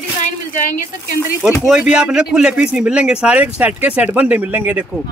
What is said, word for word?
Design मिल जाएंगे सब के अंदर। और कोई भी आपने खुले पीस नहीं मिलेंगे, सारे सेट के सेट बंदे मिलेंगे। देखो